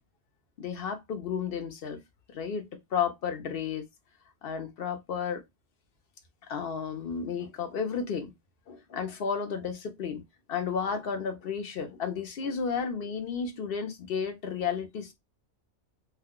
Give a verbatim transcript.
They have to groom themselves, right? Proper dress and proper um, makeup, everything, and follow the discipline and work under pressure. And this is where many students get reality